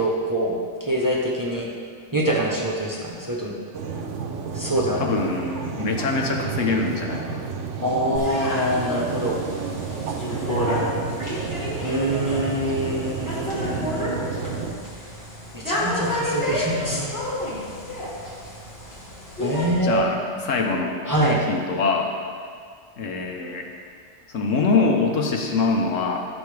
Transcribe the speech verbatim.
こう経済的に豊かな仕事ですかね、それともそうではない？多分めちゃめちゃ稼げるんじゃない？ああ、なるほど。そうだ。うん。めちゃめちゃ稼げるんです。じゃあ最後のヒントは、はい、えー、その物を落としてしまうのは